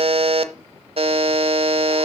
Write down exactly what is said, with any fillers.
(no speech)